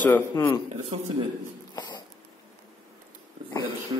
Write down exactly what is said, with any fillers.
Hm. Ja, das funktioniert nicht. Das ist ja das Schöne.